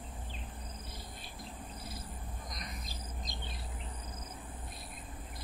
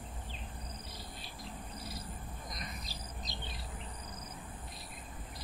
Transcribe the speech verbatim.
(no speech)